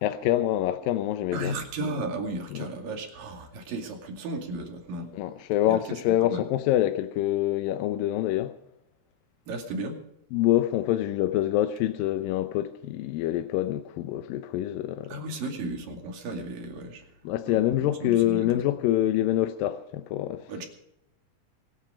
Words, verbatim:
R K, moi, R K, à un moment, j'aimais Ah, bien. R K, ah oui, R K, la vache. Oh, R K, il sort plus de son qui buzz maintenant. Non, je suis allé voir, R K, je suis allé c'était pas voir son mal. concert il y a quelques, il y a un ou deux ans d'ailleurs. Ah, c'était bien. Bof, en fait, j'ai eu la place gratuite euh, via un pote qui y allait pas, du coup, bah, je l'ai prise. euh. Ah oui, c'est vrai qu'il y a eu son concert, il y avait. Ouais, je- Bah, c'était le même il me jour que, semble que ça le m'avait même dit. jour que Eleven All Star, tiens, pour, Ouais,